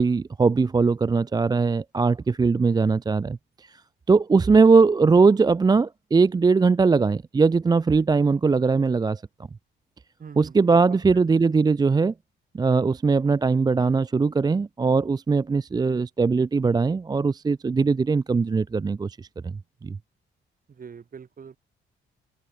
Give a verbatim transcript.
कोई hobby follow करना चाह रहा है, आर्ट के फ़ील्ड में जाना चाह रहा है, तो उसमें वो रोज़ अपना एक डेढ़ घंटा लगाएँ या जितना फ्री टाइम उनको लग रहा है मैं लगा सकता हूँ। हुँ, उसके बाद फिर धीरे-धीरे जो है अ, उसमें अपना टाइम बढ़ाना शुरू करें और उसमें अपनी स स्टेबिलिटी बढ़ाएँ और उससे च धीरे-धीरे इनकम जनरेट करने की कोशिश करें। जी। जी, बिल्कुल।